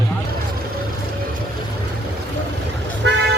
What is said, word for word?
(no speech)